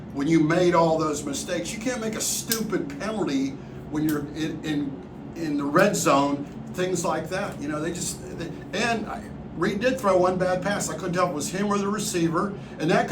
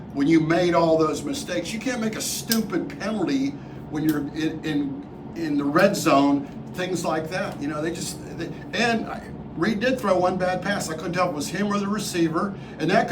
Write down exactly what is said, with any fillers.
when you made all those mistakes. You can't make a stupid penalty when you're in in, in the red zone, things like that. You know, they just, they, and Reed did throw one bad pass. I couldn't tell if it was him or the receiver, and that